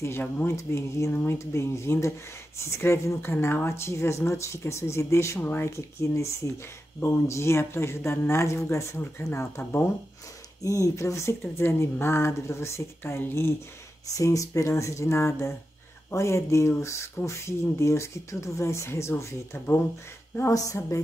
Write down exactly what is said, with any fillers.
Seja muito bem-vindo, muito bem-vinda. Se inscreve no canal, ative as notificações e deixa um like aqui nesse bom dia para ajudar na divulgação do canal, tá bom? E para você que tá desanimado, para você que tá ali sem esperança de nada, ore a Deus, confie em Deus que tudo vai se resolver, tá bom? Nossa, Beth,